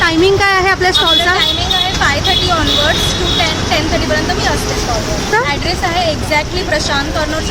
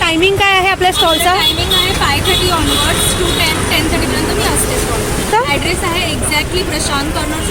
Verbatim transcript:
Timing काय आहे आपल्या स्टॉलचा? टायमिंग आहे five thirty onwards to ten ten थर्टीपर्यंत मी असते स्टॉलवर. ॲड्रेस आहे एक्झॅक्टली प्रशांत कॉर्नर